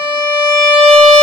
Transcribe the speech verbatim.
(no speech)